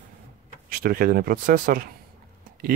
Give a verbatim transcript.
чотирьохядерний процесор